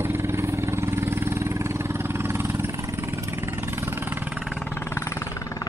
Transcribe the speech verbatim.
(no speech)